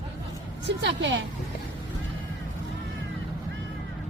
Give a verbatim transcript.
침착해.